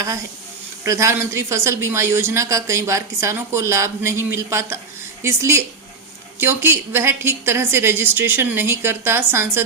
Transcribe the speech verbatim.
रहा है। प्रधानमंत्री फसल बीमा योजना का कई बार किसानों को लाभ नहीं मिल पाता, इसलिए क्योंकि वह ठीक तरह से रजिस्ट्रेशन नहीं करता। सांसद